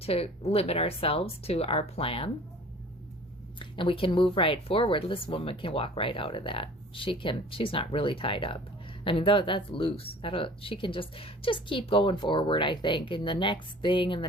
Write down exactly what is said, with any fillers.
to limit ourselves to our plan. And we can move right forward. This woman can walk right out of that. She can, she's not really tied up. I mean, though that's loose. I don't, she can just, just keep going forward, I think. And the next thing and the